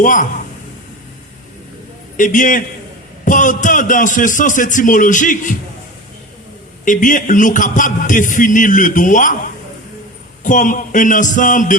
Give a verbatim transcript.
Eh bien, partant dans ce sens étymologique, eh bien, nous sommes capables de définir le droit comme un ensemble de